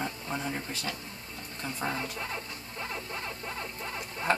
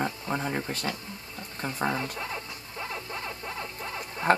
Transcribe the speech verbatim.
one hundred percent confirmed. How